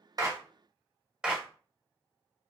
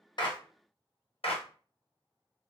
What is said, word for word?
(no speech)